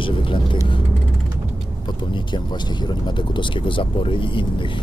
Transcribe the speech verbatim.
wyklętych pod pomnikiem właśnie Hieronima Dekutowskiego, zapory i innych